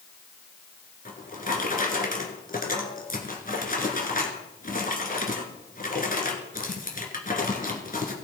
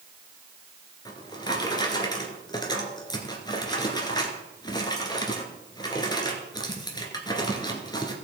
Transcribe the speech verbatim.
(no speech)